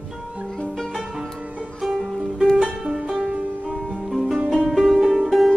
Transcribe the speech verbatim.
(no speech)